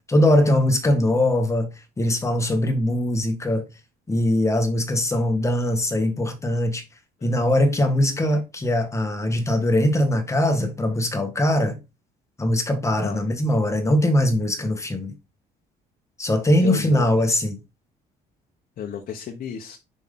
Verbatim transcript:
Toda hora tem uma música nova, e eles falam sobre música, e as músicas são dança, é importante. E na hora que a música, que a, a ditadura entra na casa para buscar o cara, a música para na mesma hora, e não tem mais música no filme. Só tem no Eu final, não, assim. eu não percebi isso.